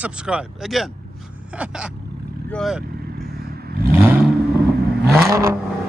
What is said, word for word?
subscribe again. Go ahead.